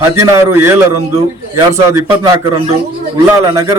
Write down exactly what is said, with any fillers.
ಹದಿನಾರು ಏಳರಂದು ಎರಡ್ ಸಾವಿರದ ಇಪ್ಪತ್ನಾಲ್ಕರಂದು ಉಳ್ಳಾಲ ನಗರ